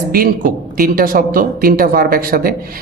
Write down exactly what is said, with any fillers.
বিন cook, তিনটা শব্দ, তিনটা ভার্ব একসাথে।